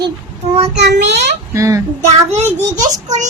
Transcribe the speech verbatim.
তোমাকে আমি ডাব্লিউ জিজ্ঞেস করি